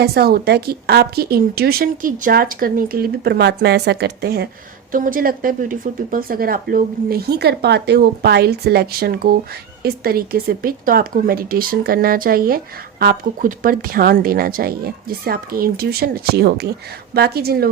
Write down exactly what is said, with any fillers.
ऐसा होता है कि आपकी इंट्यूशन की जांच करने के लिए भी परमात्मा ऐसा करते हैं। तो मुझे लगता है ब्यूटीफुल पीपल्स, अगर आप लोग नहीं कर पाते हो पाइल सिलेक्शन को इस तरीके से पिक, तो आपको मेडिटेशन करना चाहिए, आपको खुद पर ध्यान देना चाहिए, जिससे आपकी इंट्यूशन अच्छी होगी। बाकी जिन लोगों